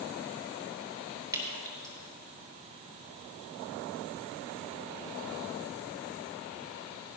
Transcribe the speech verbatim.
(no speech)